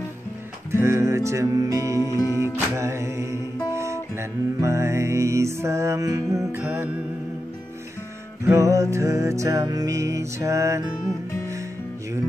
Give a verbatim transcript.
เธอจะมีใครนั้นไม่สำคัญเพราะเธอจะมีฉันอยู่